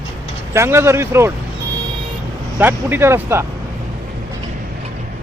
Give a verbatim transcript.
चांगला service road, सात फुटीचा रस्ता.